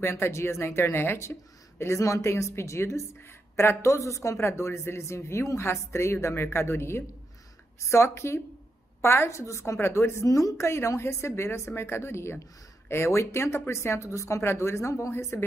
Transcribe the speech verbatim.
cinquenta dias na internet, eles mantêm os pedidos. Para todos os compradores, eles enviam um rastreio da mercadoria, só que parte dos compradores nunca irão receber essa mercadoria. É, oitenta por cento dos compradores não vão receber